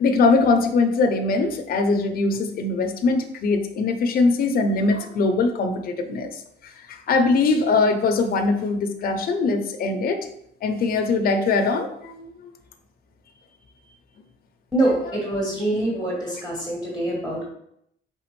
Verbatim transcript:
The economic consequences are immense as it reduces investment, creates inefficiencies, and limits global competitiveness. I believe uh, it was a wonderful discussion. Let's end it. Anything else you would like to add on? No, it was really worth discussing today about